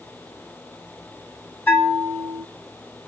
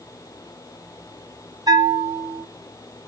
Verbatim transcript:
(no speech)